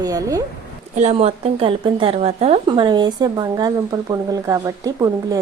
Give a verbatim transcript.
వేయాలి. ఇలా మొత్తం కలిపిన తర్వాత మనం వేసే బంగాళదుంపల పునుగులు కాబట్టి పునుగులు